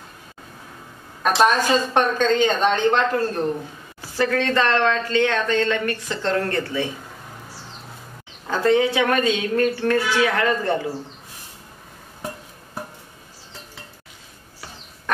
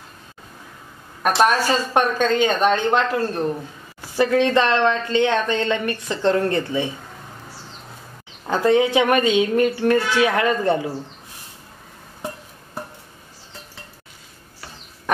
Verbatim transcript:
आता अशाच प्रकारे ह्या डाळी वाटून घेऊ. सगळी डाळ वाटली. आता याला मिक्स करून घेतलंय. आता याच्यामध्ये मीठ मिरची हळद घालू.